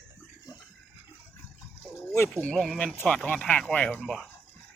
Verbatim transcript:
โอ้ยผุ่งลงมันสอดหอดหักไว้เห็นบ่